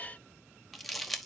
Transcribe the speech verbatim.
(no speech)